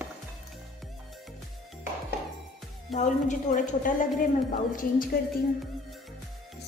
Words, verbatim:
Bowl मुझे थोड़ा छोटा लग रहा है, मैं बाउल चेंज करती हूँ।